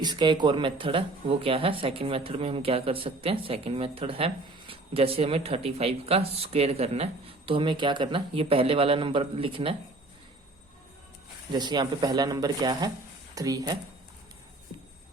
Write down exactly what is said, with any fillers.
इसका एक और मेथड है, वो क्या है, सेकंड मेथड में हम क्या कर सकते हैं, सेकंड मेथड है जैसे हमें थर्टी फाइव का स्क्वायर करना है तो हमें क्या करना है, ये पहले वाला नंबर लिखना है। जैसे यहाँ पे पहला नंबर क्या है, थ्री है,